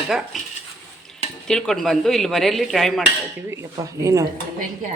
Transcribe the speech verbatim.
ತಿಳ್ಕೊಂಡು ಬಂದು ಇಲ್ಲಿ ಮನೆಯಲ್ಲಿ ಟ್ರೈ ಮಾಡ್ತಾಯಿದ್ದೀವಿ. ಯಪ್ಪ ಏನು